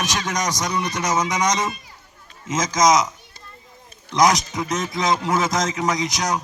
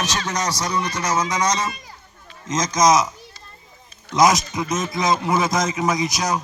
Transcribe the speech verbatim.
పరిశుద్ధుడ సర్వోన్నతుడ వందనాలు. ఈ యొక్క లాస్ట్ డేట్లో మూడో తారీఖు మాకు ఇచ్చావు.